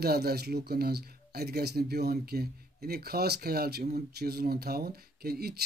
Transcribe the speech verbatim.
दादाश लुकन हज अत गस न बिहन कह यानी खास ख्याल इमन चीजन थवन कि